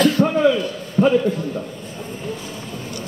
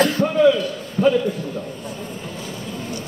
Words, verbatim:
상을 받을 것입니다.